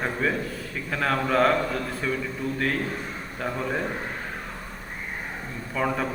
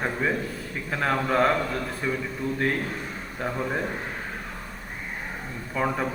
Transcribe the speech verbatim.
থাকবে। সেখানে আমরা যদি সেভেন্টি টু দিই তাহলে ফন্টটা